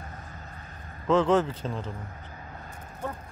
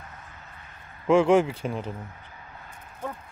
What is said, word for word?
Koy koy bir kenarına.